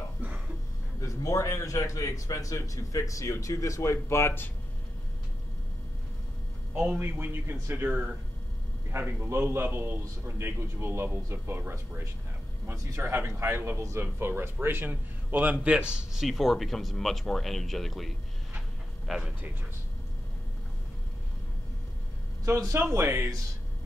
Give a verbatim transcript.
It's more energetically expensive to fix C O two this way, but only when you consider having low levels or negligible levels of photorespiration happening. Once you start having high levels of photorespiration, well then this C four becomes much more energetically advantageous. So in some ways,